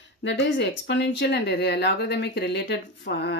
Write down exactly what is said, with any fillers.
That is exponential and logarithmic related